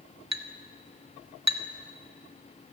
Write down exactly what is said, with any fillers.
(no speech)